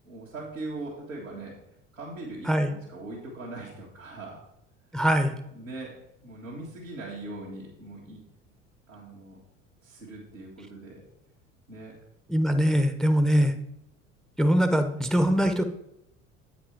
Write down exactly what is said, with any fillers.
お酒を例えばね、缶ビールいっぽんしはい。か置いとかないとか、はい。ね、もう飲み過ぎないように、もういあの、するっていうことで、ね。今ね、でもね、世の中自動販売機と